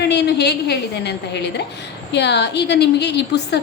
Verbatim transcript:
ವಿವರಣೆಯನ್ನು ಹೇಗೆ ಹೇಳಿದ್ದೇನೆ ಅಂತ ಹೇಳಿದರೆ, ಈಗ ನಿಮಗೆ ಈ ಪುಸ್ತಕ